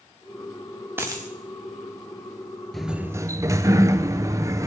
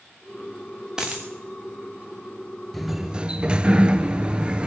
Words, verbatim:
(no speech)